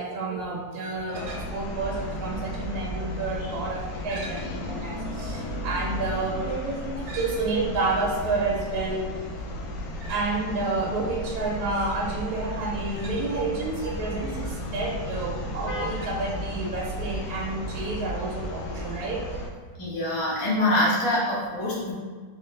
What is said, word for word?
From the uh, sport was from Sachin Tendulkar for Test and uh, to Sunil Gavaskar as well, and uh, Rohit Sharma, Ajinkya Rahane, many legends represents that uh, hockey, kabaddi, wrestling, and chase are also popular, right? Yeah, and Maharashtra, of course,